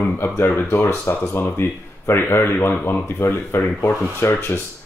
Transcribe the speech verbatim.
Up there with Dorestad as one of the very early, one, one of the very, very important churches